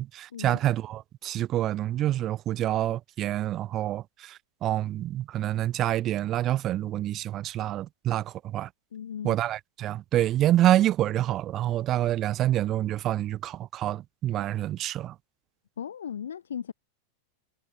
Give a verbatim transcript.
加嗯太多奇奇怪怪的东西，就是胡椒、盐，然后嗯，可能能加一点辣椒粉，如果你喜欢吃辣的辣口的话，我大嗯概是这样。对，腌它一会儿就好了，然后大概两三点钟你就放进去烤，烤晚上就能吃了。哦，那听起来。